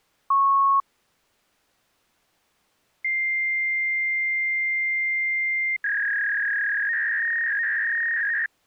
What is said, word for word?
(no speech)